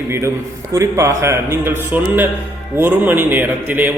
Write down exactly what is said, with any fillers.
விடும். குறிப்பாக நீங்கள் சொன்ன ஒரு மணி நேரத்திலே